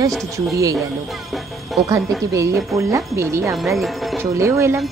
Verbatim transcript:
Just জুড়িয়ে গেল। ওখান থেকে বেরিয়ে পড়লাম, বেরিয়ে আমরা চলেও এলাম